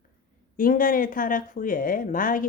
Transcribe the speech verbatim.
인간의 타락 후에 마귀